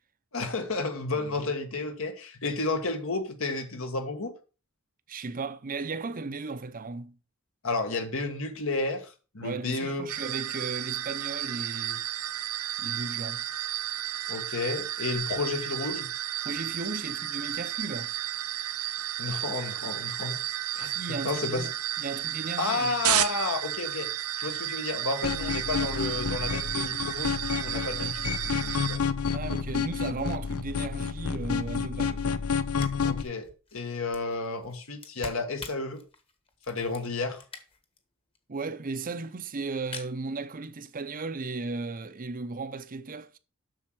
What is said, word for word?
Bonne mentalité, ok. Et t'es dans quel groupe? T'es, t'es dans un bon groupe? Je sais pas. Mais il y a quoi comme B E en fait à rendre? Alors, il y a le B E nucléaire, le Ouais, donc ça, je crois B E, que je suis avec euh, l'espagnol et, et d'autres gens. ok, et le projet fil rouge? Projet fil rouge, c'est le truc de Mécaflu là. Non, non, non. Si, il y a un Non, truc c'est pas. de- il y a un truc d'énergie là. Ah, ok, ok. Je vois ce que tu veux dire. Bah, en fait, nous, on n'est pas dans le, dans la même micro, du coup, on n'a pas le même sujet. D'accord. Ah ok, nous ça a vraiment un truc d'énergie euh, à deux balles. Ok. Et euh, ensuite, il y a la S A E. Fallait le rendre hier. Ouais, mais ça du coup c'est euh, mon acolyte espagnol et, euh, et le grand basketteur